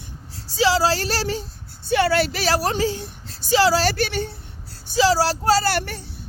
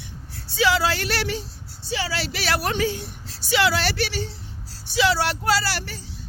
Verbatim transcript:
sí ọ̀rọ̀ ilé mi, sí ọ̀rọ̀ ìgbéyàwó mi, sí ọ̀rọ̀ ẹbí mi, sí ọ̀rọ̀ àgọ́ ara mi.